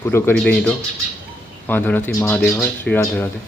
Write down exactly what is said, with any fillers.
પૂરો કરી દઈએ તો વાંધો નથી. મહાદેવ હોય. શ્રી રાધે રાધે.